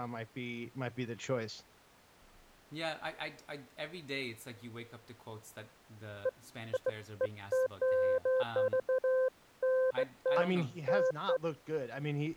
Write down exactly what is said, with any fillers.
might be might be the choice. Yeah, I, I, I, every day it's like you wake up to quotes that the Spanish players are being asked about De Gea. Um, I, I, I mean, know. he has not looked good. I mean, he